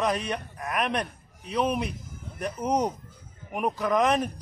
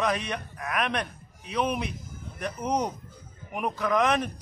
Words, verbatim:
هي عمل يومي دؤوب ونكران